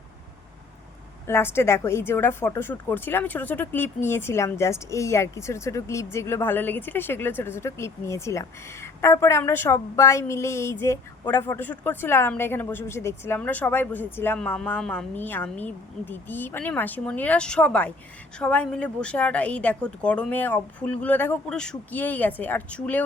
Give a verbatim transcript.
লাস্টে দেখো এই যে ওরা ফটোশ্যুট করছিল, আমি ছোটো ছোটো ক্লিপ নিয়েছিলাম জাস্ট এই আর কি, ছোটো ছোটো ক্লিপ যেগুলো ভালো লেগেছিলো সেগুলো ছোটো ছোটো ক্লিপ নিয়েছিলাম। তারপরে আমরা সবাই মিলে এই যে ওরা ফটোশ্যুট করছিল আর আমরা এখানে বসে বসে দেখছিলাম। আমরা সবাই বসেছিলাম, মামা মামি আমি দিদি মানে মাসিমণিরা সবাই সবাই মিলে বসে। আর এই দেখো গরমে ফুলগুলো দেখো পুরো শুকিয়েই গেছে, আর চুলেও